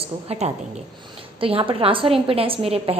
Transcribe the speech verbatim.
इसको हटा देंगे। तो यहाँ पर ट्रांसफ़र इम्पीडेंस मेरे पहले